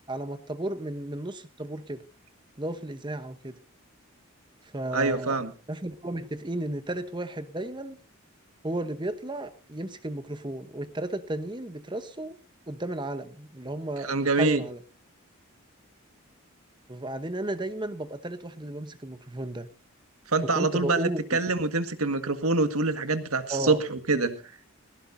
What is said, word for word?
على ما الطابور من من نص الطابور كده، اللي هو في الإذاعة وكده. ف ايوه فاهم. احنا بنبقى متفقين ان تالت واحد دايما هو اللي بيطلع يمسك الميكروفون، والتلاتة التانيين بيترصوا قدام العلم اللي هم كلام حامل جميل. العلم. وبعدين انا دايما ببقى تالت واحد اللي بمسك الميكروفون ده. فانت على فكنت طول بقى اللي بقول بتتكلم وتمسك الميكروفون وتقول الحاجات بتاعت اه الصبح وكده.